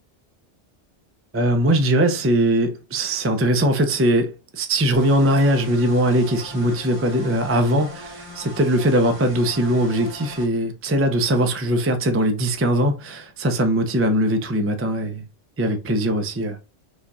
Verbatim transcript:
Euh, moi, je dirais c'est c'est intéressant en fait. C'est si je reviens en arrière, je me dis bon allez, qu'est-ce qui me motivait pas dé- euh, avant? C'est peut-être le fait d'avoir pas d'aussi long objectif et tu sais là de savoir ce que je veux faire, tu sais dans les dix quinze ans. Ça, ça me motive à me lever tous les matins et, et avec plaisir aussi. euh.